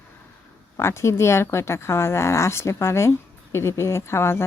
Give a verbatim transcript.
পাঠি দিয়ে আর কয়টা খাওয়া যায়, আর আসলে পারে পেরে পেরে খাওয়া যায়।